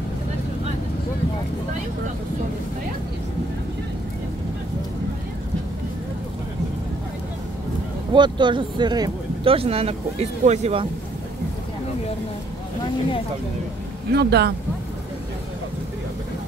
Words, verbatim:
Вот тоже сыры. Тоже, наверное, из козьего. Наверное. Но они мягкие. Ну да.